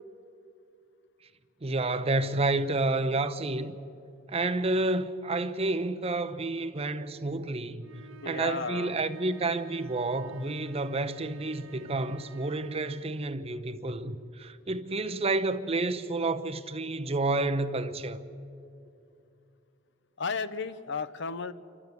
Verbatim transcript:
Yeah, that's right, uh, Yasin. And uh, I think uh, we went smoothly. And I feel Yeah, every time we walk, we the West Indies becomes more interesting and beautiful. It feels like a place full of history, joy, and culture. I agree. Uh, Kamal